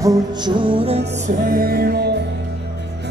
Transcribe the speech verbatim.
不住的脆弱。